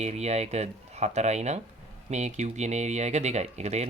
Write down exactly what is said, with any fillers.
Area එක හතරයි නම් මේ Q කියන ඒරියා එක දෙකයි. ඒක තේරෙනවද?